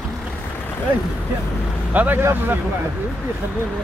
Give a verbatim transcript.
هذا قبل